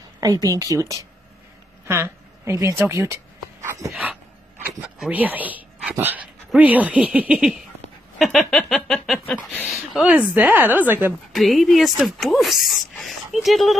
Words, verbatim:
Are you being cute? Huh? Are you being so cute? Really? Really? What was that? That was like the babiest of boofs. He did a little